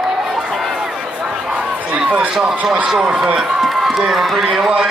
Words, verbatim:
The first half try scorer for Deal bringing away.